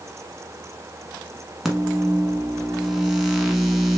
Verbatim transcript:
(no speech)